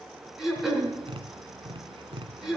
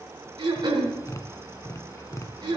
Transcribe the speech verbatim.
(no speech)